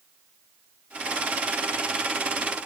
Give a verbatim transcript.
(no speech)